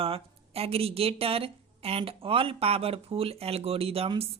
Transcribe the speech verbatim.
aggregator and all powerful algorithms